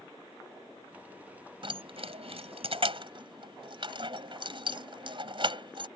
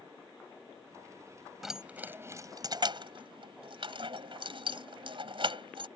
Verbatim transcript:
(no speech)